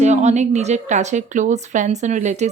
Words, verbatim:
অনেক নিজের কাছের ক্লোজ ফ্রেন্ডস এন্ড রিলেটিভস